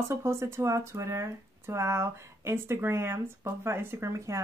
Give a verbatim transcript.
Also post it to our Twitter, to our Instagrams, both of our Instagram accounts.